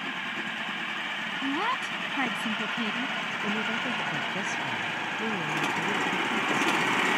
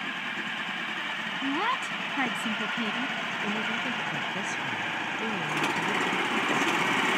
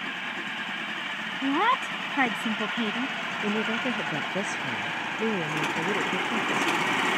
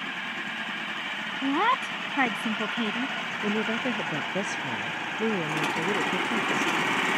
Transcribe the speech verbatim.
What? cried Simple Katy. When you don't think it went this far, we will make a little picnic this time.